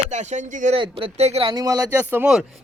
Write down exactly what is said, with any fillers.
दाशांची घरं आहेत. प्रत्येक राणीमालाच्या समोर